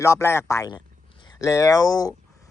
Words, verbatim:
รอบแรกไปเนี่ยแล้ว